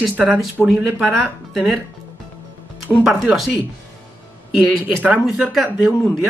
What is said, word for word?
si estará disponible para tener un partido así. Y estará muy cerca de un mundial.